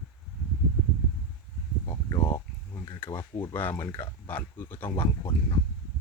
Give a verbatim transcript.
ออกดอกมันก็ว่าพูดว่าเหมือนกับบ้านพืชก็ต้องหวังผลเนาะ